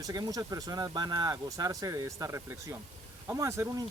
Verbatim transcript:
Yo sé que muchas personas van a gozarse de esta reflexión. Vamos a hacer un